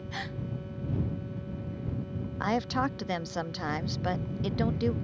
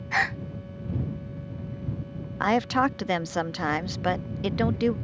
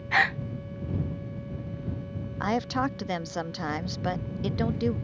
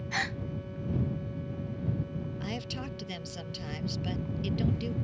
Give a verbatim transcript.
I have talked to them sometimes, but it don't do